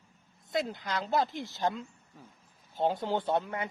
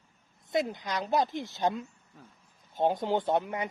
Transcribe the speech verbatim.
เส้นทางว่าที่แชมป์ของสโมสรแมน